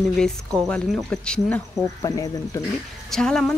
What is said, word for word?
వేసుకోవాలని ఒక చిన్న హోప్ అనేది ఉంటుంది. చాలా మంది